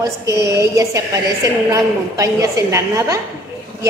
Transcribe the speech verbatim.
Es que ella se aparece en unas montañas en la nada y